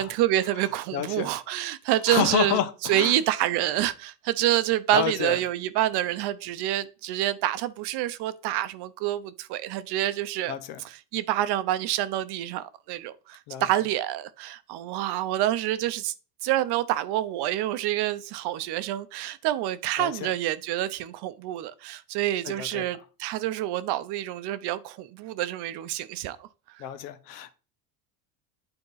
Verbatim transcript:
特别特别恐怖，了解。他真的是随意打人，他真的就是班里的了解。有一半的人，他直接直接打，他不是说打什么胳膊腿，他直接就是了解。一巴掌把你扇到地上那种，了解。打脸。哇，我当时就是虽然没有打过我，因为我是一个好学生，但我看着了解。也觉得挺恐怖的，所以对就是的对的。他就是我脑子一种就是比较恐怖的这么一种形象。了解。